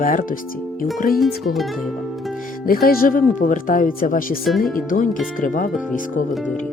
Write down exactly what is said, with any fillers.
твердості і українського дива. Нехай живими повертаються ваші сини і доньки з кривавих військових доріг.